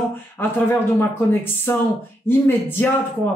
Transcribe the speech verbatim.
à travers de uma conexão imediata com a